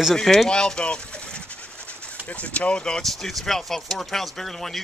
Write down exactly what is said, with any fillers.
Is it a pig? It's wild though. It's a toad though. It's it's about four pounds bigger than one you